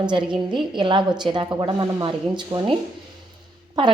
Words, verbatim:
జరిగింది. ఇలాగ వచ్చేదాకా కూడా మనం మరిగించుకొని